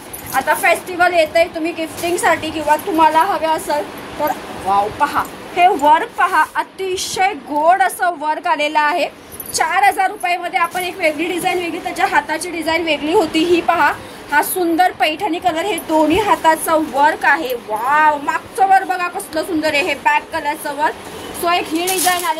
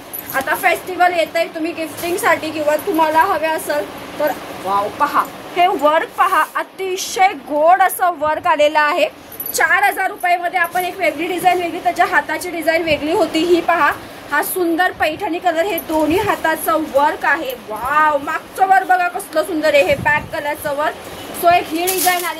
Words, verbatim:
आता फेस्टिवल येते, तुम्ही गिफ्टिंग साठी किंवा तुम्हाला हवे असेल तर वाव पहा, हे वर्क पहा, अतिशय गोड असं वर्क आलेलं आहे। चार हजार रुपये मध्ये आपण एक वेगळी डिझाईन, वेगळी त्याच्या हाताची डिझाईन वेगळी होती, ही पहा, हा सुंदर पैठणी कलर, हे दोन्ही हाताचं वर्क आहे। वाव, मागचं वर्क बघा कसलं सुंदर आहे, हे बॅक कलरचं वर्क। सो एक ही डिझाईन आली।